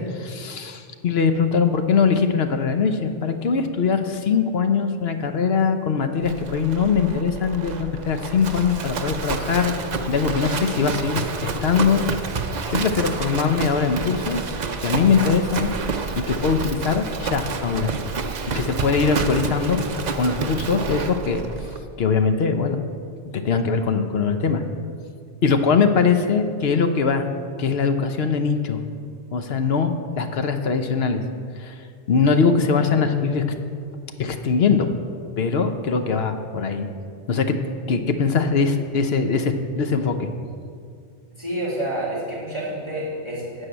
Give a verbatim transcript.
Y le preguntaron, ¿por qué no elegiste una carrera? No, dije, ¿para qué voy a estudiar cinco años una carrera con materias que por ahí no me interesan? Yo tengo que esperar cinco años para poder trabajar de algo que no sé si va a seguir estando. Yo prefiero formarme ahora en cursos que a mí me interesan y que puedo utilizar ya ahora. Que se puede ir actualizando con los cursos esos que, que obviamente, bueno, que tengan que ver con, con el tema. Y lo cual me parece que es lo que va, que es la educación de nicho. O sea, no las carreras tradicionales. No digo que se vayan a ir extinguiendo, pero creo que va por ahí. No sé, ¿qué, qué, qué pensás de ese, de, ese, de, ese, de ese enfoque? Sí, o sea, es que mucha gente... Es